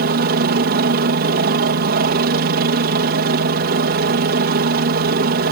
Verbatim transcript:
(no speech)